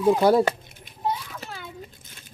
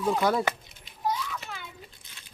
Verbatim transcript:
उधर खा ले।